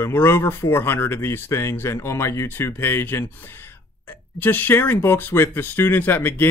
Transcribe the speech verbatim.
And we're over four hundred of these things and on my YouTube page, and just sharing books with the students at McGinn.